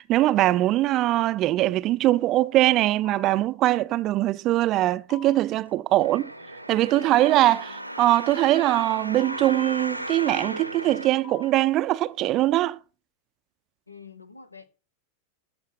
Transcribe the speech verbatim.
Nếu mà bà muốn ờ, giảng dạy về tiếng Trung cũng ok này, mà bà muốn quay lại con đường hồi xưa là thiết kế thời trang cũng ổn. Tại vì tôi thấy là ờ, tôi thấy là bên Trung cái mảng thiết kế thời trang cũng đang rất là phát triển luôn đó. Ừ, đúng rồi.